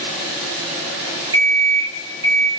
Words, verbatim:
(no speech)